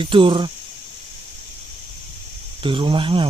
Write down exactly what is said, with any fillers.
tidur di rumahnya.